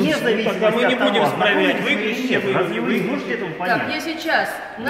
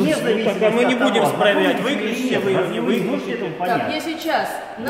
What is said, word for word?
Вне зависимости от того, мы не будем проверять, выключить, нет, разве вы не можете этому понять? Так, я сейчас...